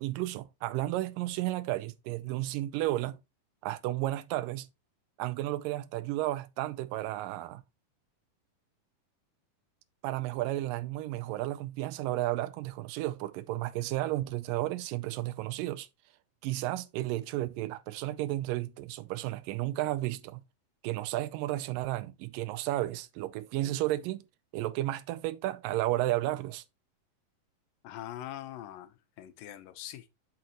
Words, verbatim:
incluso hablando a desconocidos en la calle, desde un simple hola hasta un buenas tardes, aunque no lo creas, te ayuda bastante para, para mejorar el ánimo y mejorar la confianza a la hora de hablar con desconocidos, porque por más que sea, los entrevistadores siempre son desconocidos. Quizás el hecho de que las personas que te entrevisten son personas que nunca has visto, que no sabes cómo reaccionarán y que no sabes lo que piensen sobre ti, es lo que más te afecta a la hora de hablarles. Ah, entiendo, sí.